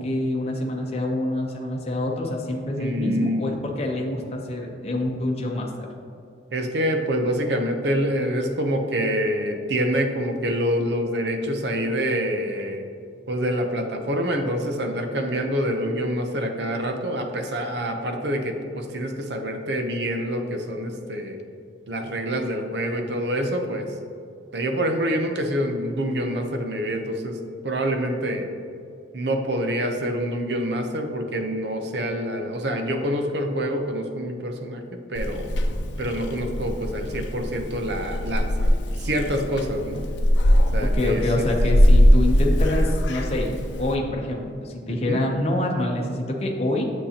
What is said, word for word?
que una semana sea uno, una semana sea otro? O sea, ¿siempre es el mismo o es Mm, porque a él le gusta ser eh, un Dungeon Master? Es que, pues básicamente él él es como que tiene como que los, los derechos ahí de, pues de la plataforma, entonces andar cambiando de Dungeon Master a cada rato, a pesar, aparte de que pues tienes que saberte bien lo que son este, las reglas del juego y todo eso, pues, o sea, yo por ejemplo, yo nunca he sido un Dungeon Master en mi vida, entonces probablemente no podría ser un Dungeon Master porque no sea, la- o sea, yo conozco el juego, conozco mi personaje, pero pero no conozco pues al cien por ciento la, las ciertas cosas, ¿no? O sea, Ok, que ok, o sea sí. que si tú intentas, no sé, hoy, por ejemplo, si te dijera, no, Arnold, necesito que hoy